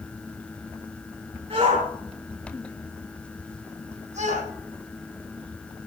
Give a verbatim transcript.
(no speech)